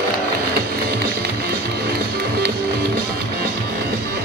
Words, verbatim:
(no speech)